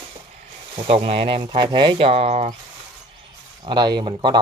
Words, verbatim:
Một tuần này anh em thay thế cho ở đây mình có đầu